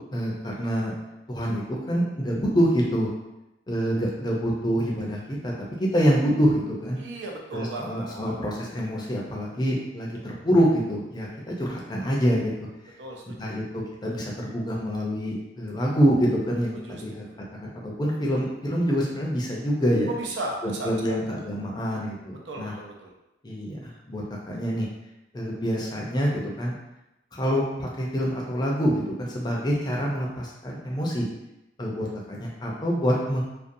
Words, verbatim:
Eee, karena Tuhan itu kan nggak butuh gitu, eee, nggak nggak butuh ibadah kita, tapi kita yang butuh gitu kan. Iya betul Eee, soal banget. soal proses emosi apalagi lagi terpuruk gitu, ya kita curhatkan aja gitu. Betul, Entah setuju. itu kita bisa tergugah melalui, eee, lagu gitu kan yang Setuju tadi setuju. katakan ataupun film film juga sebenarnya bisa juga ya, Oh bisa bisa, film-film yang setuju. keagamaan gitu. Betul Nah betul betul. iya, buat Kakaknya nih, eee, biasanya gitu kan, kalau pakai film atau lagu gitu kan sebagai cara melepaskan emosi, eee, buat Kakaknya atau buat me